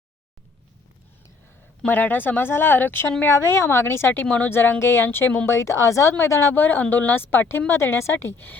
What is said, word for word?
मराठा समाजाला आरक्षण मिळावे या मागणीसाठी मनोज जरांगे यांचे मुंबईत आझाद मैदानावर आंदोलनास पाठिंबा देण्यासाठी